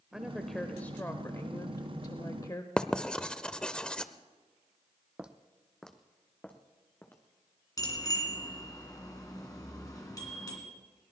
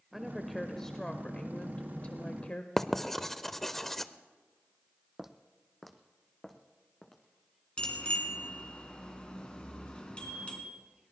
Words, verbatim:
I never cared a straw for England until I cared for you.